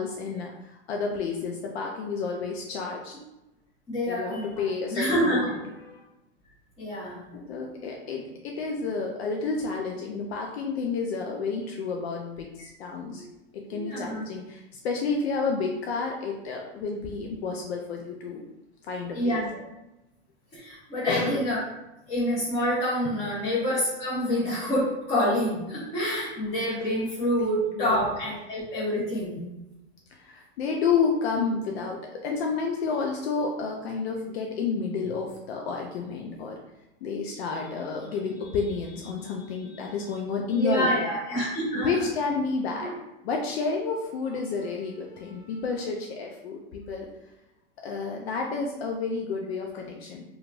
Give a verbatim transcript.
in other places, the parking is always charged. There You have to are pay a certain amount. yeah. So it, it is a, a little challenging. The parking thing is uh, very true about big towns. It can be Yeah. challenging, especially if you have a big car. It uh, will be impossible for you to find a place. Yeah. But I think uh, in a small town, uh, neighbors come without calling. They bring fruit, talk, and help everything. They do come without, and sometimes they also uh, kind of get in middle of the argument, or they start uh, giving opinions on something that is going on in your Yeah, life, yeah, yeah. which can be bad. But sharing of food is a really good thing. People should share food. People, uh, that is a very good way of connection.